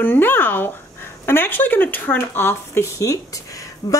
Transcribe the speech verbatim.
Now, I'm actually going to turn off the heat, but